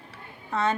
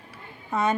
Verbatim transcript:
and